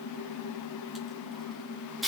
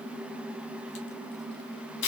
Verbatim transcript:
(no speech)